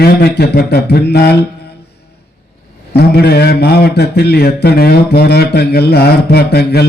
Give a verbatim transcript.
நியமிக்கப்பட்ட பின்னால் நம்முடைய மாவட்டத்தில் எத்தனையோ போராட்டங்கள், ஆர்ப்பாட்டங்கள்